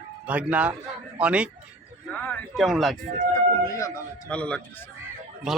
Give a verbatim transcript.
ভাগনা অনেক কেমন লাগছে? ভালো লাগছে।